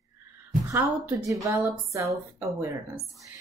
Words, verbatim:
How to develop self-awareness.